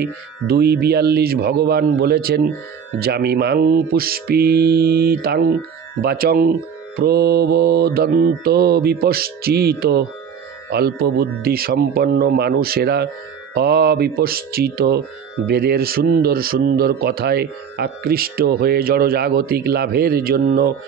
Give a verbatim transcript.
দুই বিয়াল্লিশ ভগবান বলেছেন, জামিমাং পুষ্পিতাং বাচং প্রবোদন্ত বিপশ্চিত। অল্পবুদ্ধি সম্পন্ন মানুষেরা অবিপশ্চিত বেদের সুন্দর সুন্দর কথায় আকৃষ্ট হয়ে জড়জাগতিক লাভের জন্য